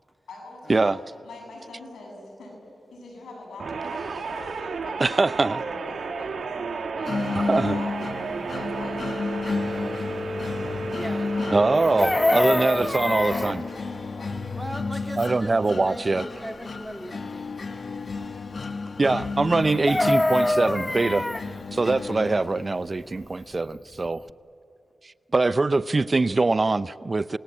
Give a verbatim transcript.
Yeah. My my son says, he says, "You have a lot of money." I was like, "Yeah, I do. I I work. Um, I I yeah. Oh, other than that, it's on all the time. Well, like I I said, don't have a it's watch yet. everything everything on the update. Yeah, I'm running eighteen point seven beta. So that's what I have right now is eighteen point seven. So, but I've heard a few things going on with it.